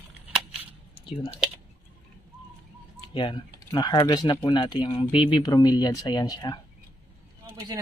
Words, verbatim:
Yun. Yan. Na-harvest na po natin yung baby bromeliads. Ayan siya.